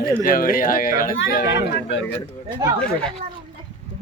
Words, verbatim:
நல்லபடியாக